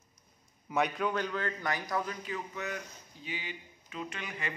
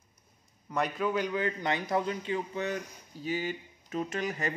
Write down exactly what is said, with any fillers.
micro velvet nine thousand के ऊपर ये टोटल हैवी